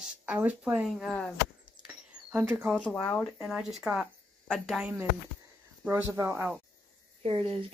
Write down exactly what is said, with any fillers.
I was playing uh, Hunter Calls the Wild, and I just got a diamond Roosevelt out. Here it is.